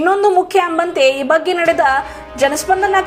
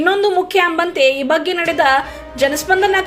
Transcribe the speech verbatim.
ಇನ್ನೊಂದು ಮುಖ್ಯ ಎಂಬಂತೆ ಈ ಬಗ್ಗೆ ನಡೆದ ಜನಸ್ಪಂದನ